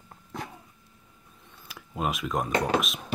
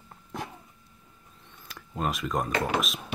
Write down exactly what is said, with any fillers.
What else have we got in the box?